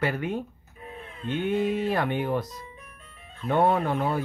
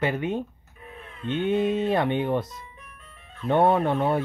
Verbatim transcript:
perdí. Y amigos, no, no, no.